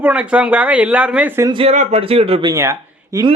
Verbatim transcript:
போன எக்ஸாமுக்காக எல்லாருமே சின்சியராக படிச்சுக்கிட்டு இருப்பீங்க. இன்னும்